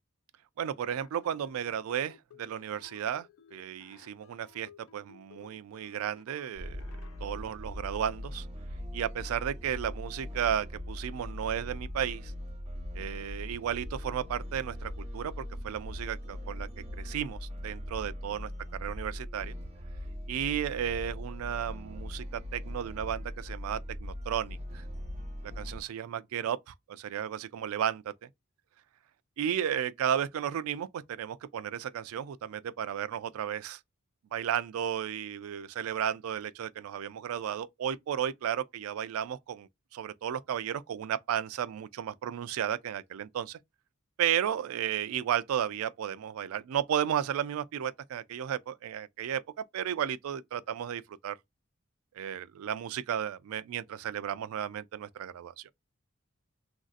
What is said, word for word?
Bueno, por ejemplo, cuando me gradué de la universidad, que hicimos una fiesta pues muy, muy grande, eh, todos los, los graduandos, y a pesar de que la música que pusimos no es de mi país, eh, igualito forma parte de nuestra cultura porque fue la música que- con la que crecimos dentro de toda nuestra carrera universitaria. Y eh, es una música tecno de una banda que se llamaba Technotronic. La canción se llama Get Up, o sería algo así como Levántate. Y, eh, cada vez que nos reunimos, pues tenemos que poner esa canción justamente para vernos otra vez bailando y eh, celebrando el hecho de que nos habíamos graduado. Hoy por hoy, claro que ya bailamos con, sobre todo los caballeros, con una panza mucho más pronunciada que en aquel entonces, pero eh, igual todavía podemos bailar. No podemos hacer las mismas piruetas que en, aquellos epo- en aquella época, pero igualito de- tratamos de disfrutar eh, la música me- mientras celebramos nuevamente nuestra graduación.